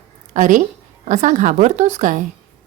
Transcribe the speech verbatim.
अरे, असा घाबरतोस काय?